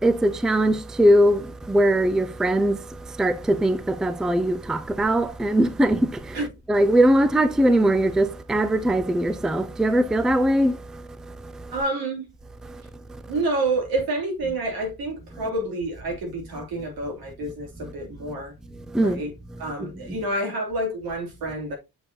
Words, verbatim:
it's a challenge too, where your friends start to think that that's all you talk about, and like, like we don't want to talk to you anymore. You're just advertising yourself. Do you ever feel that way? Um, no. If anything, I, I think probably I could be talking about my business a bit more, mm. right? Um, you know, I have like one friend that